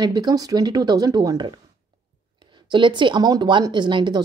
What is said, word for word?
It becomes twenty-two thousand two hundred. So let's say amount one is nineteen thousand